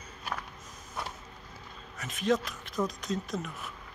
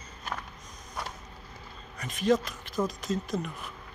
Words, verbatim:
Ein Fiat-Traktor dort hinten noch.